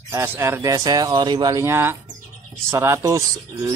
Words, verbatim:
S R D C ori balinya seratus